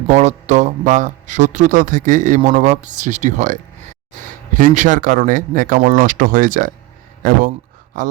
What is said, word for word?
বড়ত্ব বা শত্রুতা থেকে এই মনোভাব সৃষ্টি হয়। হিংসার কারণে নেক আমল নষ্ট হয়ে যায় এবং